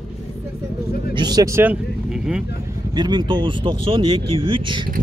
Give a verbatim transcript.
жүз сексен bir ming to'qqiz yuz to'qson ikki uch